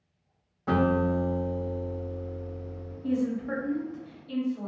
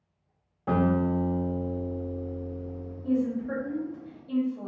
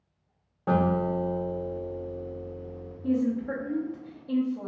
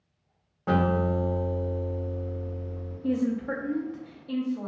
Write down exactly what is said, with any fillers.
is important in